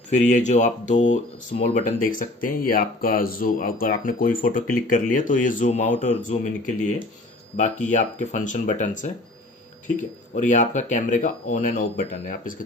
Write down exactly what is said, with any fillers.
फिर ये जो आप दो स्मॉल बटन देख सकते हैं, ये आपका जूम, अगर आपने कोई फोटो क्लिक कर लिया तो ये जूम आउट और जूम इन के लिए, बाकी ये आपके फंक्शन बटन है, ठीक है। और ये आपका कैमरे का ऑन एंड ऑफ बटन है, आप इसके